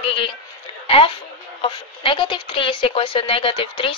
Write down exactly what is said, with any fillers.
F of negative three is equal to negative three